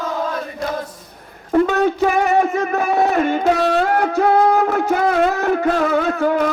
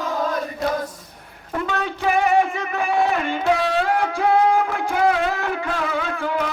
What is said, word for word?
بہٕ کیٛازِ دارِ داچو وٕچھان خاص